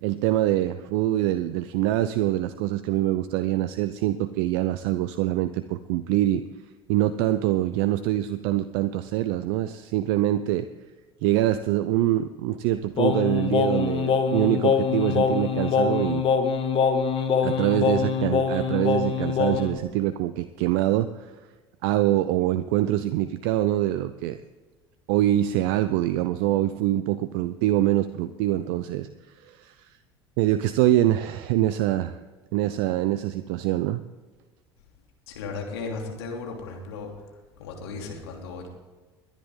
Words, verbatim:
el tema de fútbol y del, del gimnasio, de las cosas que a mí me gustarían hacer, siento que ya las hago solamente por cumplir y, y no tanto, ya no estoy disfrutando tanto hacerlas, ¿no? Es simplemente llegar hasta un, un cierto punto en el día donde mi único objetivo es sentirme cansado y a través de, esa, a través de ese cansancio, de sentirme como que quemado, hago o encuentro significado, ¿no? De lo que hoy hice algo, digamos, ¿no? Hoy fui un poco productivo, menos productivo, entonces medio que estoy en, en, esa, en, esa, en esa situación, ¿no? Sí, la verdad que es bastante duro, por ejemplo, como tú dices, cuando